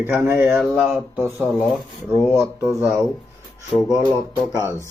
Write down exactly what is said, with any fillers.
এখানে এল অর্থ চলো, রো অর্থ যাও, সুগল অর্থ কাজ।